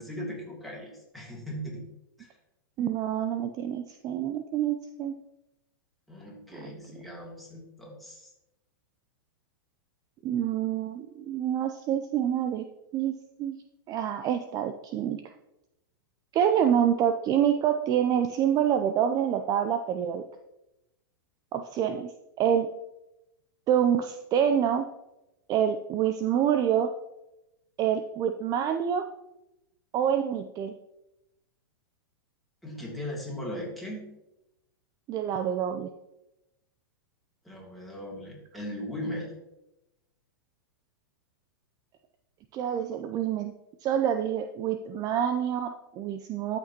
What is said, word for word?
Fíjate que con Kailis. No, no me tienes fe, no me tienes fe. Ok, Ok. sigamos entonces. Mm, no sé si una de física. Ah, esta de química. ¿Qué elemento químico tiene el símbolo W en la tabla periódica? Opciones: el tungsteno, el wismurio, el whitmanio o el níquel. ¿Qué tiene el símbolo de qué? De la W. La W. El Wimel. ¿Qué ha de ser el Wimen? Solo dije whitmanio, wismurio.